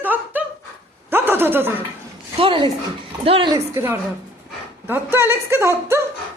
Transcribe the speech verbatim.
দত্ত ধর ধর ধর ধর ধর অ্যালেক্সকে ধর অ্যালেক্সকে ধর ধর ধর তো অ্যালেক্সকে ধর তো